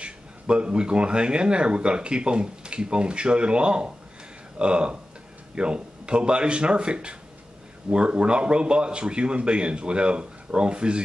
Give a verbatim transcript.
But we're going to hang in there. We're going to keep on keep on chugging along. Uh, you know, nobody's perfect. We're we're not robots. We're human beings. We have our own physiology.